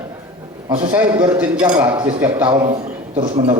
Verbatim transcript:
Maksud saya berjenjang lah setiap tahun terus menerus.